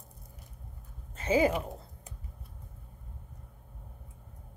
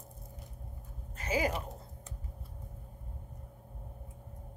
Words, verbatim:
Hell.